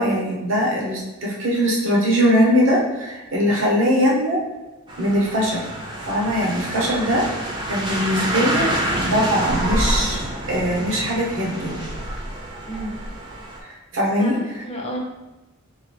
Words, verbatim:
يعني ده التفكير الاستراتيجي والعلمي ده اللي خلاه ينمو من الفشل، فاهمة؟ يعني الفشل ده كان بالنسبة لي ضبع، مش آه مش حاجة تهده، إمم. فاهماني؟ فاهماكِ آه.